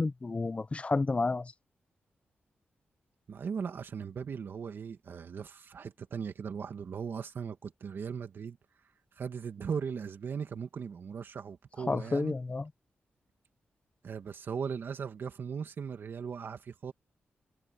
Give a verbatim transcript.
ومفيش حد معاه مثلا. ما ايوه، لا عشان امبابي اللي هو ايه، آه، ده في حتة تانية كده لوحده، اللي هو اصلا لو كنت ريال مدريد خدت الدوري الاسباني كان ممكن يبقى مرشح وبقوة يعني. حرفيا اه. آه، بس هو للاسف جه في موسم الريال وقع فيه خالص.